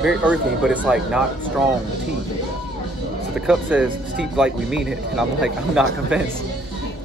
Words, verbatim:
Very earthy, but it's like not strong tea. So the cup says steeped like we mean it, and I'm like, I'm not convinced.